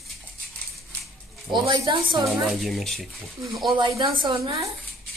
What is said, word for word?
Olaydan sonra olaydan sonra